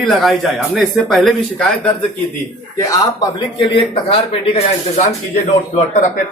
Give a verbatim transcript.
लगाई जाए। हमने इससे पहले भी शिकायत दर्ज की थी कि आप पब्लिक के लिए एक तकरार पेटी का यहाँ इंतजाम कीजिए, डॉक्टर अपने